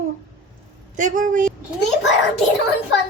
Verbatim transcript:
Diba, wait? Hindi, parang di naman fun